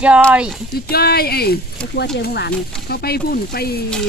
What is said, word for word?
จอยจุดจ้อยเอ้ยไปครัวเชียงหวานเขาไปพุ่นไป